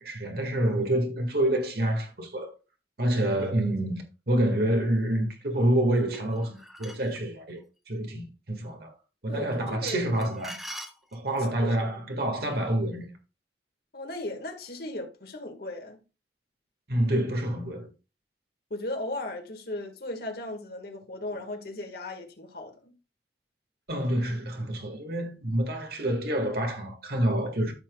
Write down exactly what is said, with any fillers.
是这样，但是我觉得作为一个体验还是挺不错的。而且，嗯，我感觉日之后如果我有钱了，我可能还会再去玩一个，就是挺挺爽的。我大概打了七十发子弹，花了大概不到三百欧元这样。哦，那也那其实也不是很贵啊。嗯，对，不是很贵。我觉得偶尔就是做一下这样子的那个活动，然后解解压也挺好的。嗯，对，是很不错的。因为我们当时去的第二个靶场，看到就是